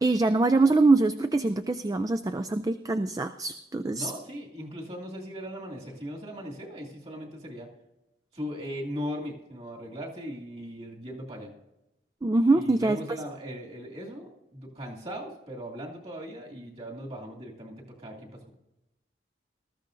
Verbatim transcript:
Y ya no vayamos a los museos porque siento que sí vamos a estar bastante cansados. No, Entonces, sí, incluso no sé si ver el amanecer. Si vemos el amanecer, ahí sí solamente sería su, eh, no dormir, sino arreglarse y ir yendo para allá. ujú, Y y ya vemos el, después, a- el- el- eso, du- cansados, pero hablando todavía, y ya nos bajamos directamente para cada quien para su